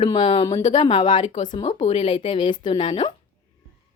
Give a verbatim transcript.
ఇప్పుడు ముందుగా మా వారి కోసము పూరీలు అయితే వేస్తున్నాను.